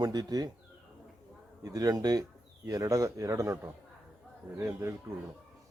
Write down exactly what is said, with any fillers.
വേണ്ടിയിട്ട് ഇത് രണ്ട് ഇലട ഇലടണം കേട്ടോ. ഇല എന്തെങ്കിലും ഇട്ട് കൊടുക്കണം.